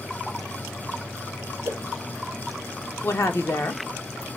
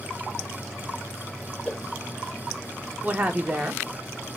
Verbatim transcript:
What have you there?